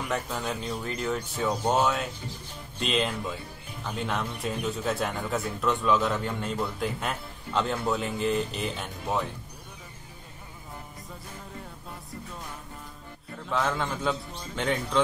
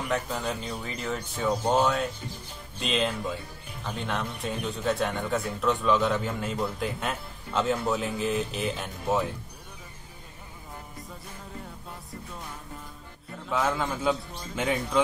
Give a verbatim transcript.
Back to another new video. It's your boy the N boy. अभी नाम change हो चुका है चैनल का, जिंट्रोस ब्लॉगर अभी हम नहीं बोलते हैं, अभी हम बोलेंगे ए एन बॉय। हर बार ना मतलब मेरे इंट्रो